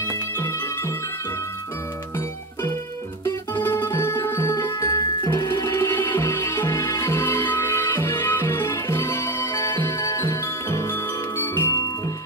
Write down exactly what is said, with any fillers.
(no speech)